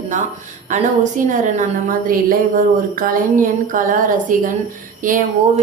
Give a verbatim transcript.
தான். ஆனால் உசினரன் அந்த மாதிரி இல்லை. இவர் ஒரு கலைஞன், கலா ரசிகன். ஏன் ஓவிய